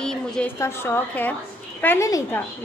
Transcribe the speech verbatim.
मुझे इसका शौक़ है, पहले नहीं था